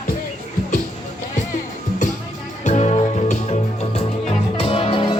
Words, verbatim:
(no speech)